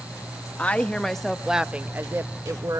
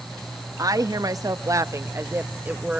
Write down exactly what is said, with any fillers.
I hear myself laughing as if it were